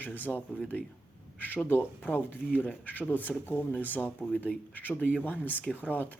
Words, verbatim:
заповідей, щодо прав віри, щодо церковних заповідей, щодо євангельських рад,